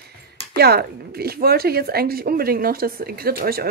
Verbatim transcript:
Ja, ich wollte jetzt eigentlich unbedingt noch, dass Grit euch